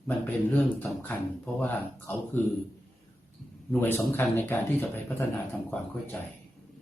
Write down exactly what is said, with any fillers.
มันเป็นเรื่องสำคัญเพราะว่าเขาคือหน่วยสำคัญในการที่จะไปพัฒนาทำความเข้าใจ